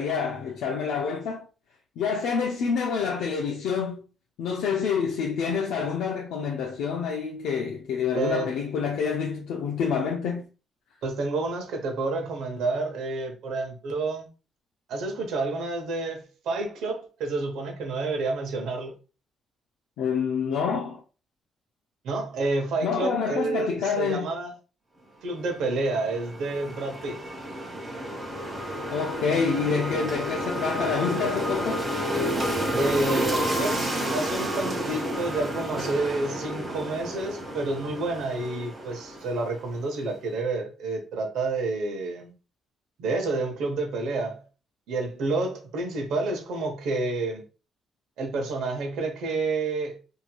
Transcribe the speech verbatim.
a echarme la vuelta, ya sea en el cine o en la televisión. No sé si, si tienes alguna recomendación ahí que, que de alguna eh, película que hayas visto últimamente. Pues tengo unas que te puedo recomendar. Eh, por ejemplo, ¿has escuchado alguna vez de Fight Club? Que se supone que no debería mencionarlo. Eh, no. ¿No? Eh, Fight no, Club eh, se llama Club de Pelea, es de Brad Pitt. Ok, ¿y de qué, de qué se trata? ¿La vista hace poco? Eh, ya como hace cinco meses, pero es muy buena y pues se la recomiendo si la quiere ver. Eh, trata de, de eso, de un club de pelea. Y el plot principal es como que el personaje cree que